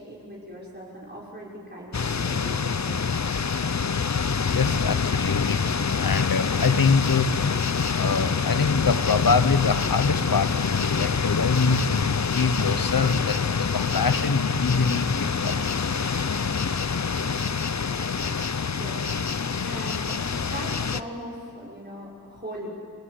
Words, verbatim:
with yourself and offer the kindness. Yes, absolutely. And uh, I think uh, I think the probably the hardest part is like when you give yourself that the compassion easily gives up. Yes. And that form of, you know, holy